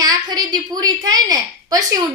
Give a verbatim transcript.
આ ખરીદી પૂરી થાય ને પછી હું